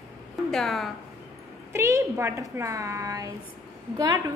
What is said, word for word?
The three butterflies got